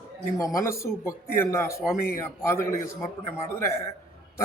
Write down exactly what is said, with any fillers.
ನಿಮ್ಮ ಮನಸ್ಸು ಭಕ್ತಿಯನ್ನು ಸ್ವಾಮಿಯ ಪಾದಗಳಿಗೆ ಸಮರ್ಪಣೆ ಮಾಡಿದ್ರೆ